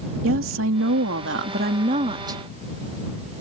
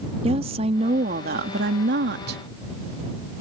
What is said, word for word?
Yes, I know all that, but I'm not